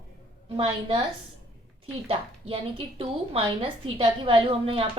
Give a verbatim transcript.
minus theta, यानी कि to minus theta की वैल्यू हमने यहाँ पर